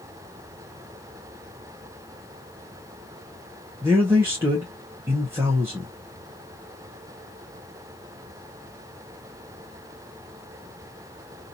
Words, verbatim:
There they stood in thousands.